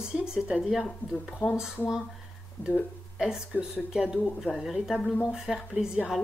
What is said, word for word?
c'est-à-dire de prendre soin de est-ce que ce cadeau va véritablement faire plaisir à l'autre.